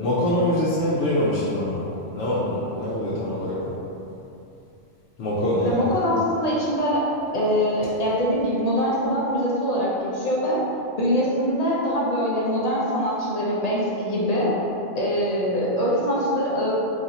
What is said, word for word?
Mokono Müzesi'ni duymamıştım ama. Ne, o- ne oluyor tam olarak? Mokono. Demokan aslında içinde e, yani dediğim gibi modern sanat müzesi olarak geçiyor ve bünyesinde daha böyle modern sanatçıların Banksy gibi e, öyle sanatçıları